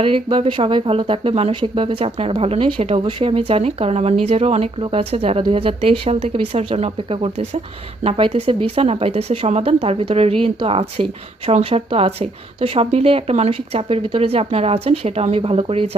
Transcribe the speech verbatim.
শারীরিকভাবে সবাই ভালো থাকলে মানসিকভাবে যে আপনারা ভালো নেই সেটা অবশ্যই আমি জানি, কারণ আমার নিজেরও অনেক লোক আছে যারা দুই হাজার তেইশ সাল থেকে ভিসার জন্য অপেক্ষা করতেছে, না পাইতেছে ভিসা, না পাইতেছে সমাধান, তার ভিতরে ঋণ তো আছেই, সংসার তো আছেই। তো সব মিলে একটা মানসিক চাপের ভিতরে যে আপনারা আছেন সেটা আমি ভালো করেই জানি।